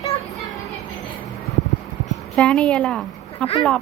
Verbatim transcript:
fan వేయాలా అప్పుడు